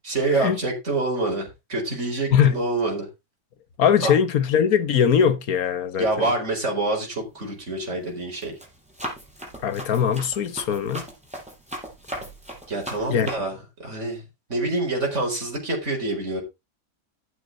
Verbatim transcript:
Şey yapacaktım olmadı. Kötüleyecektim olmadı. Abi çayın Ah, kötülenecek bir yanı yok ya ya zaten. var mesela boğazı çok kurutuyor çay dediğin şey. Abi tamam su iç sonra. Ya tamam Yani da hani ne bileyim ya da kansızlık yapıyor diye biliyorum.